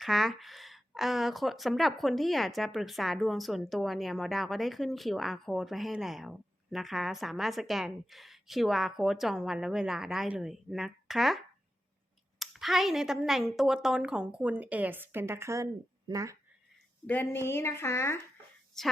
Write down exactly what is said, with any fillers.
คะเอ่อสำหรับคนที่อยากจะปรึกษาดวงส่วนตัวเนี่ยหมอดาวก็ได้ขึ้น คิว อาร์ Code ไว้ให้แล้วนะคะสามารถสแกน คิว อาร์ Code จองวันและเวลาได้เลยนะคะไพ่ในตำแหน่งตัวตนของคุณ Ace Pentacle นะเดือนนี้นะคะ